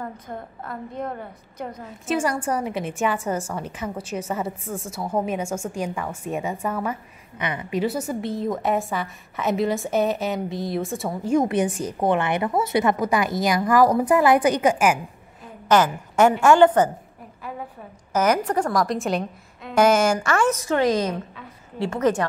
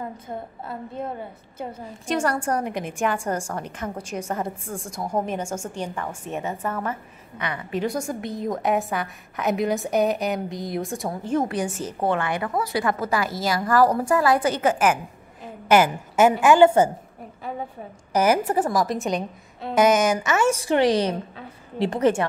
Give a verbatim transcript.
车 ambulance 救伤车。救伤车，那个你驾车的时候，你看过去的时候，它的字是从后面的时候是颠倒写的，知道吗？啊，比如说是 B U S 啊，它 ambulance A M B U 是从右边写过来的哦，所以它不大一样。好，我们再来这一个 N N N elephant N elephant N 这个什么冰淇淋 N ice cream， 你不可以讲。